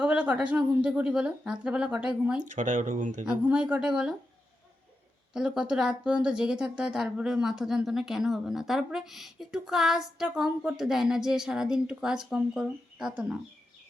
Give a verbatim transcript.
সকালবেলা কটার সময় ঘুম থেকে উঠি বলো? রাত্রেবেলা কটায় ঘুমাই? ছটায় ওঠো ঘুম থেকে। আর ঘুমাই কটায় বলো? তাহলে কত রাত পর্যন্ত জেগে থাকতে হয়, তারপরে মাথা যন্ত্রণা কেন হবে না? তারপরে একটু কাজটা কম করতে দেয় না যে সারাদিন একটু কাজ কম করো, তা তো না।